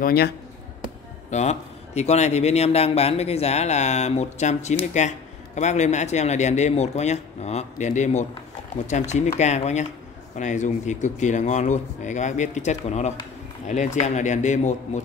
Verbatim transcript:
thôi nhá. Đó, thì con này thì bên em đang bán với cái giá là một trăm chín mươi k. Các bác lên mã cho em là đèn D một các bác nhá. Đó, đèn D một một trăm chín mươi k các bác nhá. Con này dùng thì cực kỳ là ngon luôn. Đấy, các bác biết cái chất của nó đâu. Đấy, lên cho em là đèn D một một